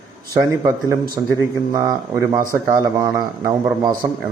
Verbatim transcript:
ശനി പത്തിലും സഞ്ചരിക്കുന്ന ഒരു മാസക്കാലമാണ് നവംബർ മാസം.